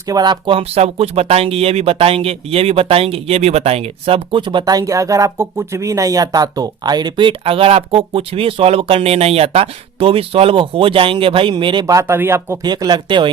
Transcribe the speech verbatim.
उसके बाद आपको हम सब कुछ बताएंगे, ये भी बताएंगे, ये भी बताएंगे, ये भी बताएंगे, सब कुछ बताएंगे। अगर आपको कुछ भी नहीं आता तो आई रिपीट, अगर आपको कुछ भी सॉल्व करने नहीं आता तो भी सॉल्व हो जाएंगे भाई। मेरे बात अभी आपको फेक लगते हो